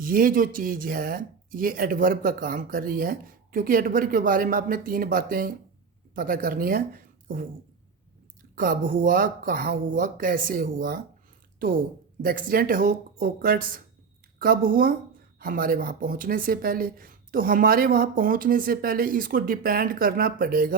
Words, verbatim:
ये जो चीज़ है ये एडवर्ब का काम कर रही है, क्योंकि एडवर्ब के बारे में आपने तीन बातें पता करनी है, कब हुआ, कहाँ हुआ, कैसे हुआ। तो द एक्सीडेंट हो ओकर्स कब हुआ, हमारे वहाँ पहुँचने से पहले। तो हमारे वहाँ पहुँचने से पहले इसको डिपेंड करना पड़ेगा